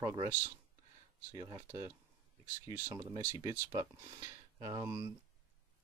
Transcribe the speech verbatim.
progress, so you'll have to excuse some of the messy bits, but um,